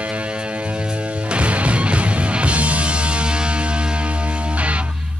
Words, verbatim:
(no speech)